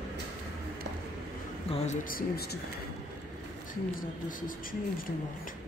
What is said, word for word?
Guys, it seems to seems that this has changed a lot.